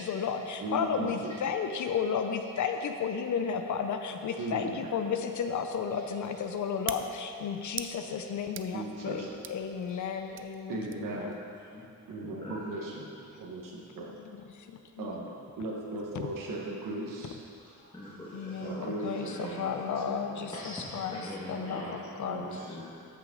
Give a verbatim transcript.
Oh Lord, Father, we thank you, oh Lord. We thank you for healing her, Father. We thank you for visiting us, oh Lord, tonight as well, oh Lord. In Jesus' name we have prayed. Amen. Amen. We will progress in prayer. Um, let's therefore share the grace. In the grace of our Lord Jesus Christ, the love of God,